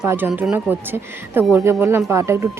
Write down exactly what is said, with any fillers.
পা যন্ত্রণা করছে। তো বোরকে বললাম পাটা একটু